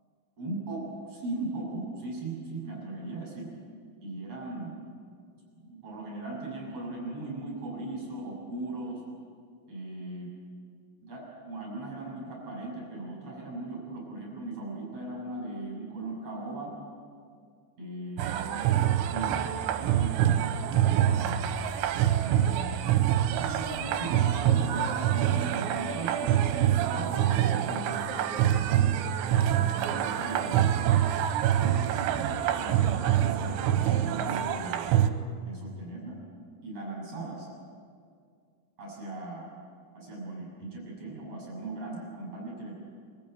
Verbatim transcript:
Un poco, sí, un poco. Sí, sí, sí, me atrevería a decir. Y eran, por lo general tenían colores muy, muy cobrizos, oscuros. eh, ya- Algunas eran muy transparentes, pero otras eran muy oscuros. Por ejemplo, mi favorita era una de un color caoba. eh, de sostenerla, inalanzadas hacia, hacia el boliche pequeño o hacia uno grande, con tal de que le